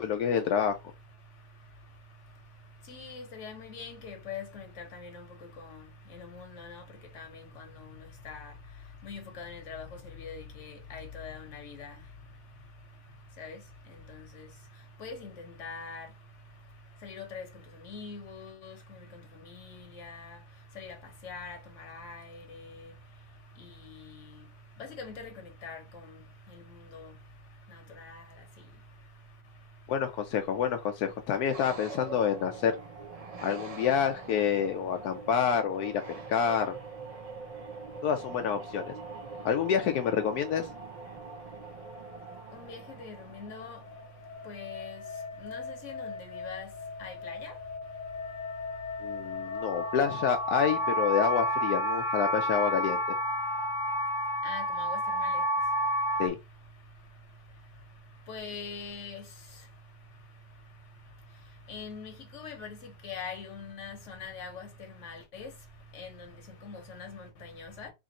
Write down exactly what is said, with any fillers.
bloques de trabajo. Sí, estaría muy bien que puedas conectar también un poco con el mundo, ¿no? Porque también cuando uno está muy enfocado en el trabajo se olvida de que hay toda una vida, ¿sabes? Entonces puedes intentar salir otra vez con tus amigos, convivir con tu familia, salir a pasear, a tomar aire y básicamente reconectar con el mundo natural, así. Buenos consejos, buenos consejos. También estaba pensando en hacer algún viaje, o acampar, o ir a pescar. Todas son buenas opciones. ¿Algún viaje que me recomiendes? Un viaje te recomiendo, pues, no sé si en donde vivas hay playa. Mm, no, playa hay, pero de agua fría. Me gusta la playa de agua caliente. Ah, como aguas termales. Sí. Pues en México me parece que hay una zona de aguas termales en donde son como zonas montañosas